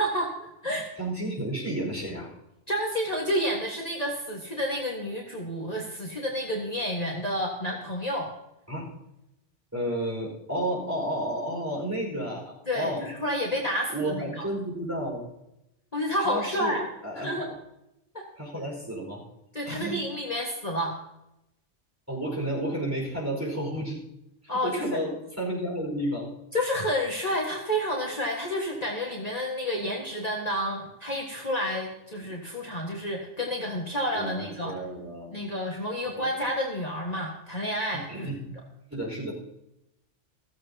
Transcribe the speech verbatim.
张新成是演的谁啊？张新成就演的是那个死去的那个女主，呃死去的那个女演员的男朋友。啊？呃，哦哦哦哦哦，那个啊，对，就是后哦，来也被打死的我那个。还真不知道我觉得他好他是帅。呃，他后来死了吗？对，他在电影里面死了。哦，我可能我可能没看到最后，我只哦，我看到就是三分之二的地方。就是很帅，他非常的帅，他就是感觉里面的那个颜值担当，他一出来就是出场就是跟那个很漂亮的那个了解了，那个什么一个官家的女儿嘛谈恋爱，就是那种。是的，是的，